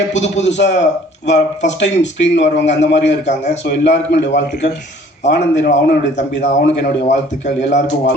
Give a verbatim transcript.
புது புதுசாக first time ஸ்க்ரீனில் வருவாங்க, அந்த மாதிரியும் இருக்காங்க. ஸோ எல்லாருக்கும் என்னுடைய வாழ்த்துக்கள். ஆனந்த் அவனுடைய தம்பி தான், அவனுக்கு என்னுடைய வாழ்த்துக்கள். எல்லாருக்கும் வாழ்த்து.